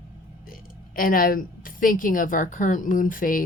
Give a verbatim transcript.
and I'm thinking of our current moon phase